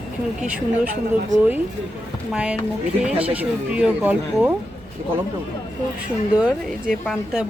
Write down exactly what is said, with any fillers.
কি সুন্দর সুন্দর বই, মায়ের মুখে শিশুর প্রিয় গল্প, খুব সুন্দর। এই যে পান্তা